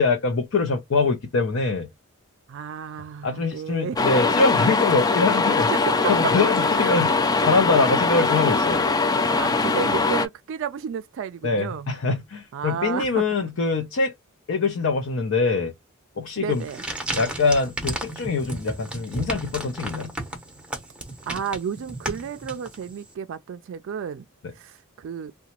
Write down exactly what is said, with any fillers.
약간 목표를 잡고 하고 있기 때문에 아 아 좀 좀 네. 네 실현 가능성이 없긴 한데 저도 그만큼 채팅을 잘한다라고 생각을 좀 하고 있어요. 아 진짜 목표를 크게 잡으시는 네. 스타일이군요. 그럼 아. 삐님은 그 책 읽으신다고 하셨는데 혹시 그럼 네네. 약간 그 책 중에 요즘 약간 좀 인상 깊었던 책 있나요? 아 요즘 근래에 들어서 재밌게 봤던 책은 네. 그